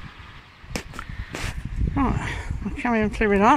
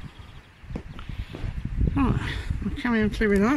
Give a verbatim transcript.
Right, I'll carry on clearing up.